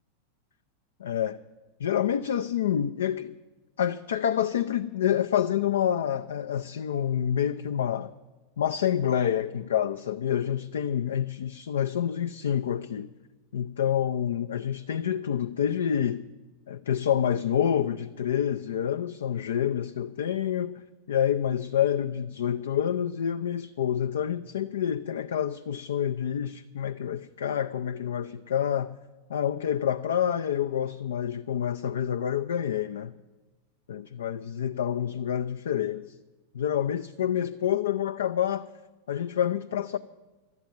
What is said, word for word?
É, geralmente, assim, eu- a gente acaba sempre eh, fazendo uma, eh, assim, um, meio que uma, uma assembleia aqui em casa, sabia? A gente tem, a gente, isso- nós somos em cinco aqui, então a gente tem de tudo, desde eh, pessoal mais novo, de treze anos, são gêmeas que eu tenho, e aí mais velho, de dezoito anos, e eu e minha esposa. Então a gente sempre tem aquelas discussões de "Ixi, como é que vai ficar, como é que não vai ficar. Ah, um quer ir para a praia, eu gosto mais de como essa vez agora eu ganhei, né? A gente vai visitar alguns lugares diferentes. Geralmente, se for minha esposa, eu vou acabar. A gente vai muito para São Paulo.